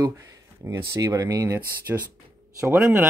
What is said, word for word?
You can see what I mean. It's just, so what I'm going